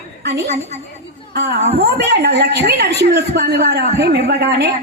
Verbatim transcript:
అని అహోబిల లక్ష్మీ నరసింహస్వామి వారు అభయం ఇవ్వగానే